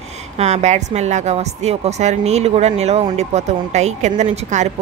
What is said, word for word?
Bad smell లాగా వస్తుంది. ఒక్కోసారి నీళ్ళు కూడా నిల్వ ఉండిపోతూ ఉంటాయి, కింద నుంచి కారిపో